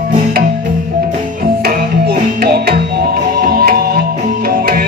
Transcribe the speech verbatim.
Seumpama kowe